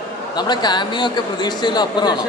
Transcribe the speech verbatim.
നമ്മുടെ ക്യാമിയോ ഒക്കെ പ്രതീക്ഷിച്ചതിലും അപ്പുറമാണോ?